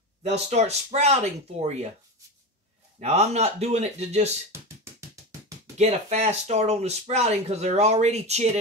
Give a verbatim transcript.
they'll start sprouting for you. Now, I'm not doing it to just get a fast start on the sprouting because they're already chitted.